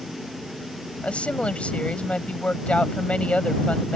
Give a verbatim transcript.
A similar series might be worked out for many other fundamental